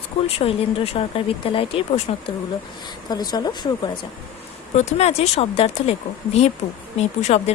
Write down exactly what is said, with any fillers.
School Shailendra সরকার বিদ্যালয়টির প্রশ্নোত্তরগুলো। তাহলে চলো শুরু করা যাক। প্রথমে আছে শব্দার্থ লেখো। ভেঁপু, ভেঁপু শব্দের